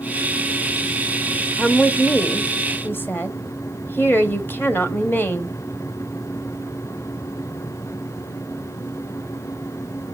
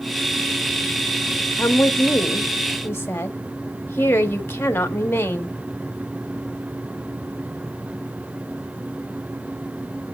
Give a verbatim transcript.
"Come with me," he said. "Here you cannot remain."